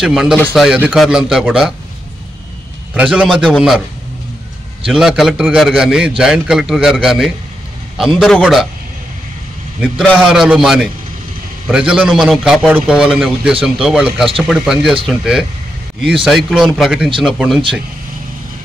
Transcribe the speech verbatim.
మండల స్థాయి అధికారులంతా కూడా ప్రజల మధ్య ఉన్నారు. జిల్లా కలెక్టర్ గారు కానీ జాయింట్ కలెక్టర్ గారు కానీ అందరూ కూడా నిద్రాహారాలు మాని ప్రజలను మనం కాపాడుకోవాలనే ఉద్దేశంతో వాళ్ళు కష్టపడి పనిచేస్తుంటే ఈ సైక్లోన్ ప్రకటించినప్పటి నుంచి